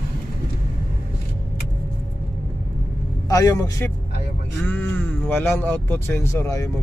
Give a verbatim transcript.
Ayaw mag-shift? Ayaw mag-shift. Mm, walang output sensor, ayaw mag